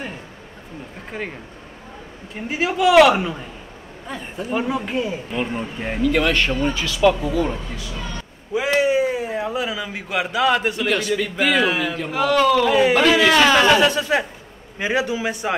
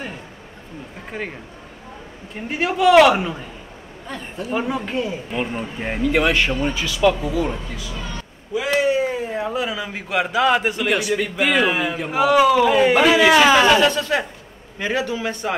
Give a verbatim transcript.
È caricando. Che video porno è? Eh, porno gay. Porno gay. Mica mi esce, non ci spacco pure a chissà. Uè, allora non vi guardate sulle video di bene. Oh, bene. Aspetta, aspetta, aspetta. Mi è arrivato un messaggio.